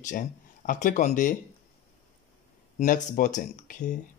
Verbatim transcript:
I'll click on the next button. Okay.